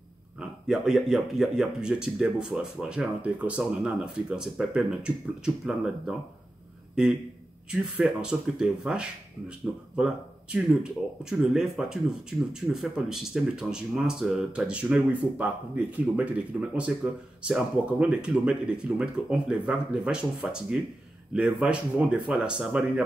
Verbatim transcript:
Hein? Il, y a, il, y a, il, y a, il, y a, il y a plusieurs types d'herbes fourragères. Hein? Que ça, on en a en Afrique, hein? C'est pas peine, mais tu, tu plantes là-dedans et tu fais en sorte que tes vaches, non, voilà, tu ne, tu ne lèves pas, tu ne, tu, ne, tu ne fais pas le système de transhumance euh, traditionnel où il faut parcourir des kilomètres et des kilomètres. On sait que c'est en parcourant des kilomètres et des kilomètres que on, les, les vaches sont fatiguées. Les vaches vont des fois à la savane, il n'y a